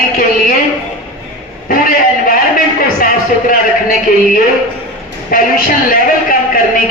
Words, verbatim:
के लिए, पूरे एनवायरनमेंट को साफ सुथरा रखने के लिए, पॉल्यूशन लेवल कम करने